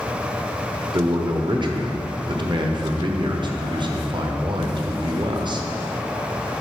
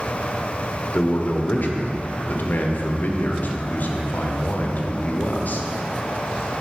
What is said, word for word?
There were no richer, the demand for vineyards producing fine wines would be less.